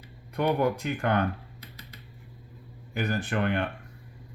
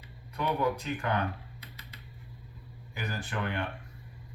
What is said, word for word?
twelve volt T-Con isn't showing up.